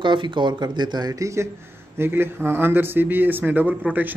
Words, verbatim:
काफ़ी कवर कर देता है, ठीक है। देख ले, हाँ अंदर से भी इसमें डबल प्रोटेक्शन